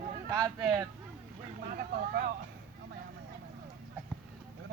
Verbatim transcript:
ตาเสร็จวิ่งมากระโตกแล้วเอาใหม่เอาใหม่เอาใหม่